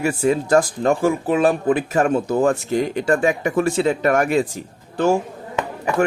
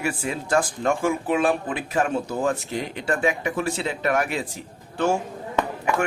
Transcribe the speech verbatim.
গেছেন জাস্ট নকল করলাম পরীক্ষার মতো। আজকে এটাতে একটা খুলেছি, একটা লাগিয়েছি। তো এখন